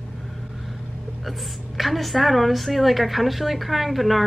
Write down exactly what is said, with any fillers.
It's kind of sad, honestly. Like, I kind of feel like crying, but not